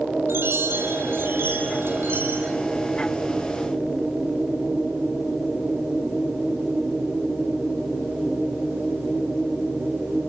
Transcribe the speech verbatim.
(no speech)